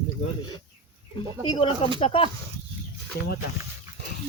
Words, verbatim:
Igo lang kamusta ka? Timot ah.